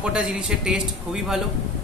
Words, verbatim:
কোটা জিনিসের টেস্ট খুবই ভালো।